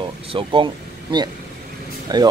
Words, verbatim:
手工面，还有